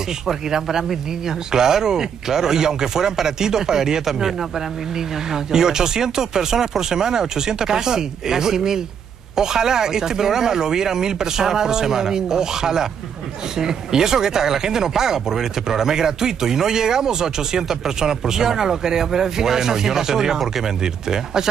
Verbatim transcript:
Sí, porque irán para mis niños. Claro, claro, claro. Y aunque fueran para ti, ¿los pagaría también? No, no, para mis niños no. Yo ¿Y ochocientas personas por semana? ¿ochocientas casi, personas? Casi mil. Ojalá ochocientas, este programa lo vieran mil personas por semana. Domingo, Ojalá. Sí. Y eso que está, la gente no paga por ver este programa, es gratuito. Y no llegamos a ochocientas personas por semana. Yo no lo creo, pero en fin, bueno, yo no tendría por qué mentirte, ¿eh?